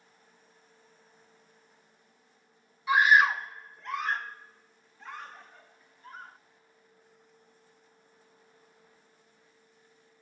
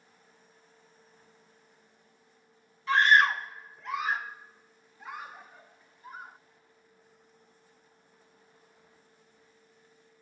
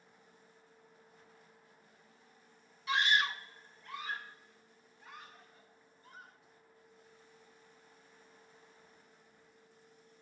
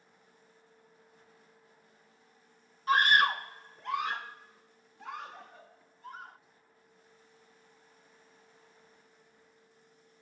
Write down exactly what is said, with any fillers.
(no speech)